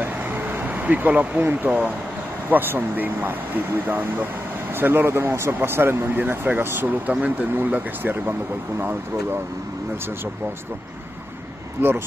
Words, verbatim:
Piccolo appunto, qua sono dei matti guidando. Se loro devono sorpassare non gliene frega assolutamente nulla che stia arrivando qualcun altro da, nel senso opposto. Loro